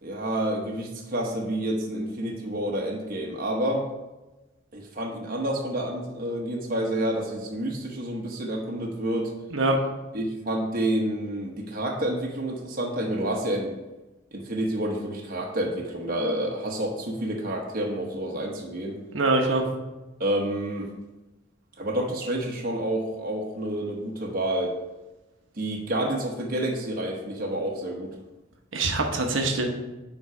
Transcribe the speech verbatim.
ja, Gewichtsklasse wie jetzt ein Infinity War oder Endgame. Aber ich fand ihn anders von der Angehensweise her, dass dieses Mystische so ein bisschen erkundet wird. Ja. Ich fand den, die Charakterentwicklung interessanter. Ich meine, du hast ja in Infinity War nicht wirklich Charakterentwicklung. Da hast du auch zu viele Charaktere, um auf sowas einzugehen. Ja, klar. Ähm, aber Doctor Strange ist schon auch, auch eine, eine gute Wahl. Die Guardians of the Galaxy-Reihe finde ich aber auch sehr gut. Ich habe tatsächlich